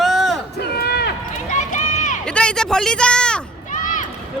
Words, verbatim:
얘들아 이제 벌리자.